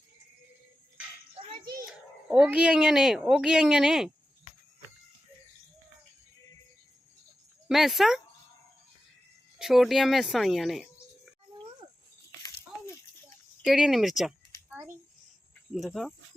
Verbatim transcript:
ਉਹ ਕੀ ਆਈਆਂ ਨੇ ਉਹ ਕੀ ਆਈਆਂ ਨੇ ਮੈਸਾਂ ਛੋਟੀਆਂ ਮੈਸਾਂ ਆਈਆਂ ਨੇ ਕਿਹੜੀਆਂ ਨੇ ਮਿਰਚਾਂ ਦਿਖਾ